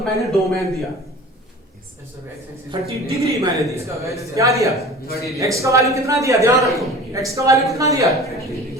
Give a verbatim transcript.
मैंने डोमेन दिया तीस डिग्री मैंने दिया, क्या दिया? x का वैल्यू कितना दिया? ध्यान रखो, x का वैल्यू कितना दिया?